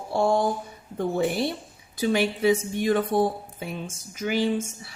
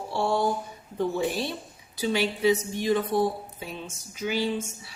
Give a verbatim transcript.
all the way to make these beautiful things, dreams